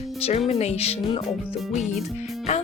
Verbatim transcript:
germination of the weed and